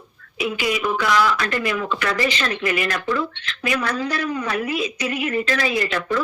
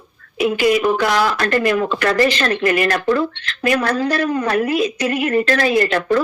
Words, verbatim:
ఇంకే ఒక అంటే మేము ఒక ప్రదేశానికి వెళ్ళినప్పుడు మేమందరం మళ్ళీ తిరిగి రిటర్న్ అయ్యేటప్పుడు